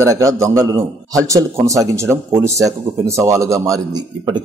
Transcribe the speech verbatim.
దొంగలను హల్చల్ కొనసాగించడం పోలీస్ శాఖకు పెను సవాలుగా మారింది. ఇప్పటికే